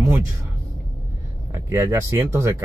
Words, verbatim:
mucho. Aquí allá cientos de